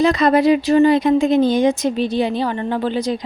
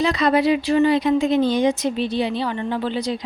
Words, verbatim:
খাবারের জন্য এখান থেকে নিয়ে যাচ্ছে বিরিয়ানি। অনন্যা বললো যে